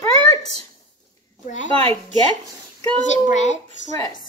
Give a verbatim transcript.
Bert! Brett? By Gecko? Is it Brett? Brett.